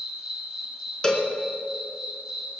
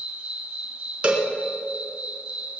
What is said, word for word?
(no speech)